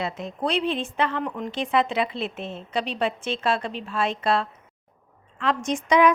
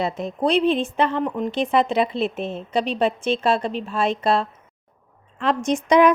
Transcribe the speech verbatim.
जाता है। कोई भी रिश्ता हम उनके साथ रख लेते हैं, कभी बच्चे का, कभी भाई का। आप जिस तरह